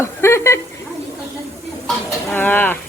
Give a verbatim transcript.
હા